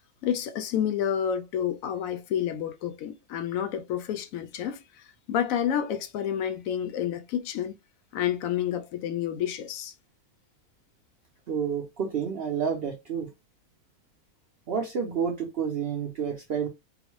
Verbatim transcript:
It's similar to how I feel about cooking. I'm not a professional chef, but I love experimenting in the kitchen and coming up with a new dishes. To cooking, I love that too. What's your go-to cuisine to experiment